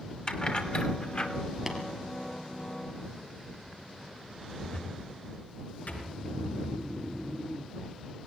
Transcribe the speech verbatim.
(no speech)